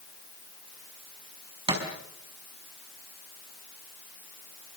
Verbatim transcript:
(no speech)